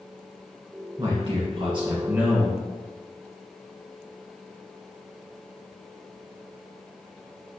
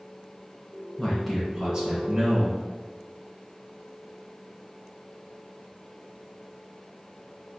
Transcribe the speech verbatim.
My dear Potsdam, no!